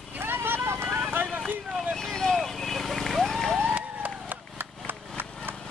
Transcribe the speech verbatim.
¡Ay, vecino, vecino!